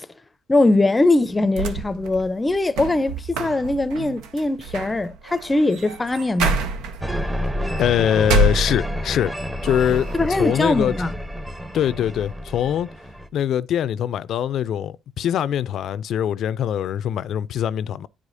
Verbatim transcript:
那种原理感觉是差不多的，因为我感觉披萨的那个面面皮儿，它其实也是发面吧？呃，是是，就是从那个，对对对，从那个店里头买到那种披萨面团，其实我之前看到有人说买那种披萨面团嘛，